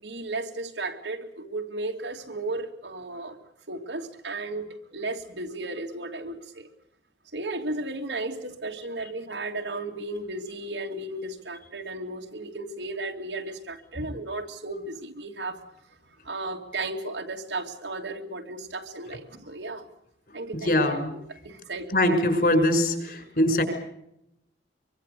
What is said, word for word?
be less distracted would make us more uh, focused and less busier, is what I would say. So yeah, it was a very nice discussion that we had around being busy and being distracted, and mostly we can say that we are distracted and not so busy. We have uh, time for other stuffs, other important stuffs in life. So yeah, thank you, thank you for Yeah. the insight. Thank you for this insight.